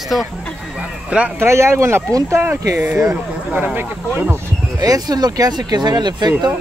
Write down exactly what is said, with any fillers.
Esto tra trae algo en la punta que, sí, lo que es la, bueno, eso es lo que hace que sí, se haga el efecto. Sí.